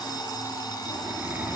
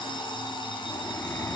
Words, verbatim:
(no speech)